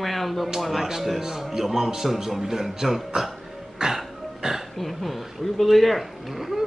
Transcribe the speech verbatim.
around a little more. Watch like I this. Know. Your mama son was gonna be done jump. Mm-hmm. You believe that? Mm-hmm.